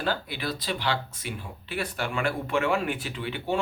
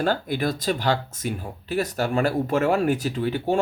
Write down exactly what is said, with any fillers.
না, এটা হচ্ছে ভাগ চিহ্ন, ঠিক আছে, তার মানে উপরে ওয়ান নিচে টু, এটা কোন